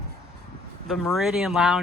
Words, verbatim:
the Meridian Lounge